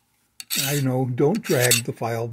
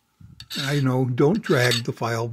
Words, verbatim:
I know, don't drag the file